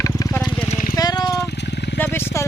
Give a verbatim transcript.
Parang ganun. Pero the best talaga.